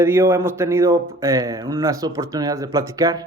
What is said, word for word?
Dios hemos tenido eh, unas oportunidades de platicar